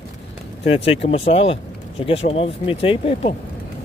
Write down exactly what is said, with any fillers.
to the tikka masala. So guess what I'm having for my tea, people?